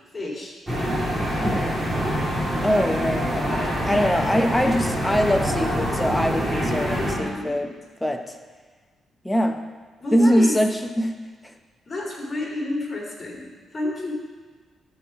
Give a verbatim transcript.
Fish. Oh, right. I don't know. I, I just, I love seafood, so I would be serving seafood. But, yeah. Well, this was is, such... That's really interesting. Thank you.